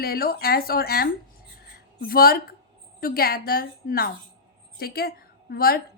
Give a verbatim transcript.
ले लो एस और M, work together now, ठीक है, वर्क